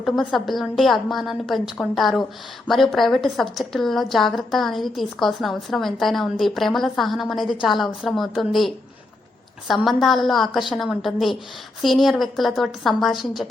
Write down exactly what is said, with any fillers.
కుటుంబ సభ్యుల నుండి అభిమానాన్ని పెంచుకుంటారు మరియు ప్రైవేటు సబ్జెక్టులలో జాగ్రత్త అనేది తీసుకోవాల్సిన అవసరం ఎంతైనా ఉంది. ప్రేమల సహనం అనేది చాలా అవసరం అవుతుంది. సంబంధాలలో ఆకర్షణ ఉంటుంది. సీనియర్ వ్యక్తులతో సంభాషించే